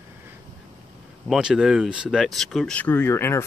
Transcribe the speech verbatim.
bunch of those that screw, screw your interface